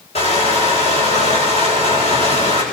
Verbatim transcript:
(no speech)